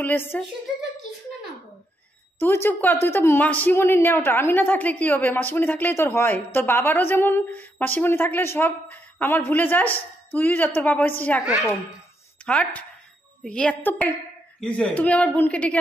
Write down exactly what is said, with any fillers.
চলে এসছে। তুই চুপ কর, তুই তো মাসিমণির নেওটা, আমি না থাকলে কি হবে? মাসিমণি থাকলেই তোর হয়। তোর বাবারও যেমন মাসিমণি থাকলে সব আমার ভুলে যাস, তুইও যা তোর বাবা হয়েছিস একরকম। হাট এত তুমি আমার বোনকে ডেকে